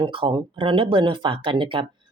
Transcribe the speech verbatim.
ของรันเดอร์เบิร์นมาฝากกันนะครับ